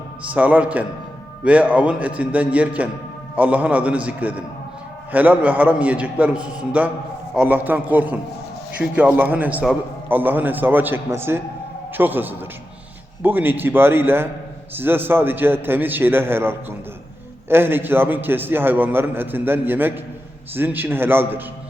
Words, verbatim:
sağlarken veya avın etinden yerken Allah'ın adını zikredin. Helal ve haram yiyecekler hususunda Allah'tan korkun. Çünkü Allah'ın hesabı Allah'ın hesaba çekmesi çok hızlıdır. Bugün itibariyle size sadece temiz şeyler helal kılındı. Ehli kitabın kestiği hayvanların etinden yemek sizin için helaldir.